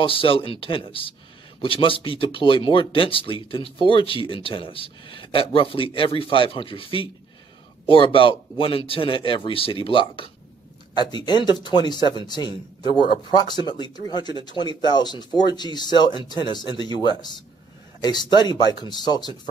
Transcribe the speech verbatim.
cell antennas, which must be deployed more densely than four G antennas at roughly every five hundred feet, or about one antenna every city block. At the end of twenty seventeen, there were approximately three hundred twenty thousand four G cell antennas in the U S. A study by consultant firm